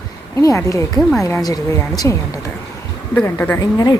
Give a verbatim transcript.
ഇനി അതിലേക്ക് മൈലാഞ്ചി ഇടുകയാണ് ചെയ്യേണ്ടത്. ഇത് കണ്ടത് ഇങ്ങനെ